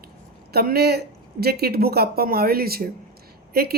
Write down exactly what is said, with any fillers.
તમને જે kit book આપવામાં આવેલી છે એ કિટ